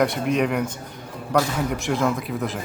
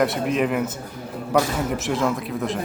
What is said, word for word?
się bije, więc bardzo chętnie przyjeżdżam na takie wydarzenie.